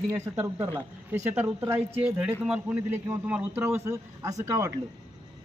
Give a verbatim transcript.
या शेतात उतरला, त्या शेतात उतरायचे धडे तुम्हाला कोणी दिले किंवा तुम्हाला उतरावंसं असं का वाटलं?